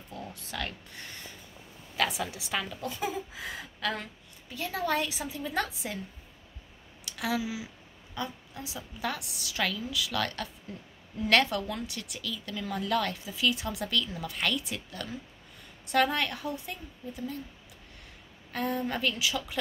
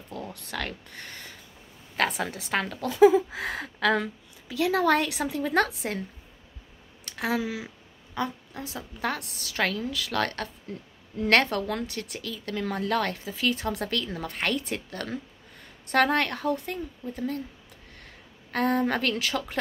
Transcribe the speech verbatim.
before, so that's understandable. um, but yeah, no, I ate something with nuts in. Um, I, I was like, that's strange. Like, I've n never wanted to eat them in my life. The few times I've eaten them, I've hated them. So and I ate a whole thing with them in. Um, I've eaten chocolate